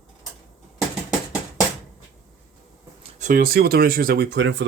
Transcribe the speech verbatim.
So you'll see what the ratios that we put in for the